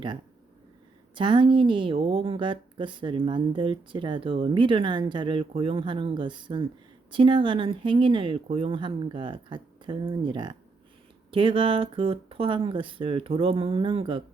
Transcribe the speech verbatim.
장인이 온갖 것을 만들지라도 미련한 자를 고용하는 것은 지나가는 행인을 고용함과 같으니라. 개가 그 토한 것을 도로 먹는 것